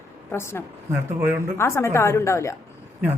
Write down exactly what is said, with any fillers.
പ്രശ്നം. ആ സമയത്ത് ആരും ഉണ്ടാവില്ല.